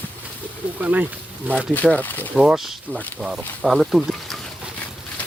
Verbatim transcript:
পোকা নাই, মাটিটা রস লাগতো আরো, তাহলে তুলতে